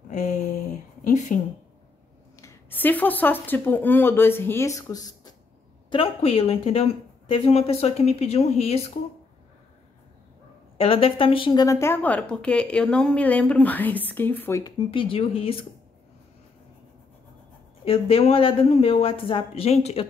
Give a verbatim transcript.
É, enfim. Se for só, tipo, um ou dois riscos, tranquilo, entendeu? Teve uma pessoa que me pediu um risco. Ela deve estar me xingando até agora, porque eu não me lembro mais quem foi que me pediu o risco. Eu dei uma olhada no meu WhatsApp. Gente, eu,